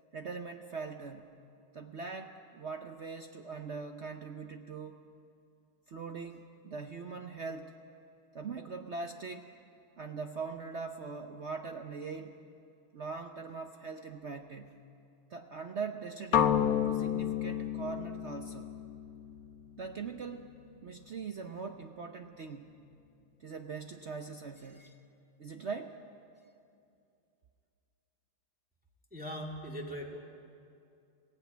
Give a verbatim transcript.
retirement filter. The black water waste and uh, contributed to flooding, the human health, the microplastic and the founded of uh, water and air long term of health impacted. The under tested significant corners also. The chemical mystery is a more important thing. It is the best choices I felt. Is it right? Yeah, is it right?